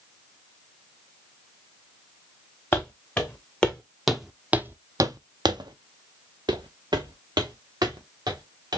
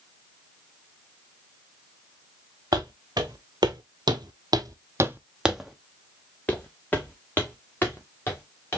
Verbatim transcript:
(no speech)